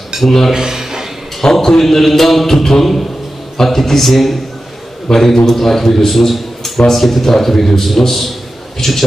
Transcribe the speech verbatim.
Bunlar halk oyunlarından tutun, atletizm, voleybolu takip ediyorsunuz, basketi takip ediyorsunuz. Küçük